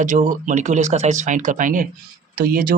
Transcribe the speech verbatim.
जो मॉलिक्यूल है इसका साइज फाइंड कर पाएंगे। तो ये जो